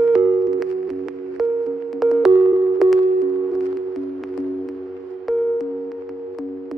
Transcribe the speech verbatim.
(no speech)